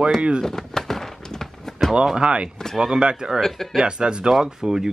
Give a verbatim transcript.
Boys, hello, hi, welcome back to Earth. Yes, that's dog food. You